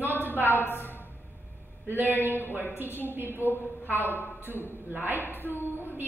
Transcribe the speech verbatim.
Not about learning or teaching people how to lie to the